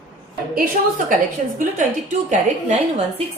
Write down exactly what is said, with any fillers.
এই সমস্ত কালেকশনস গুলো twenty two carat nine one six